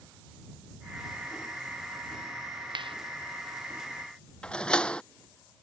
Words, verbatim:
(no speech)